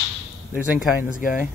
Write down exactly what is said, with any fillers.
There's Inkai in this guy.